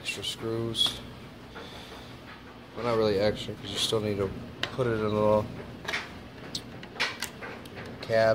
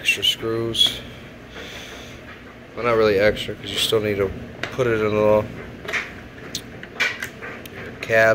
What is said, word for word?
Extra screws. Well, not really extra, because you still need to put it in the little cab.